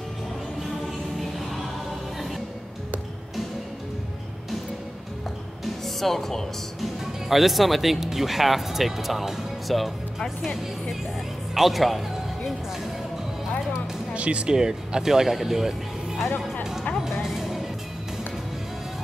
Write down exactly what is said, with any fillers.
So close. All right, this time I think you have to take the tunnel. So. I can't hit that. I'll try. You can try. I don't have She's scared. I feel like I can do it. I don't have, I have bad aim.